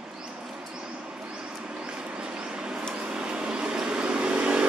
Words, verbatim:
(no speech)